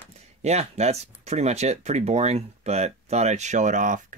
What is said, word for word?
yeah, that's pretty much it. Pretty boring, but thought I'd show it off.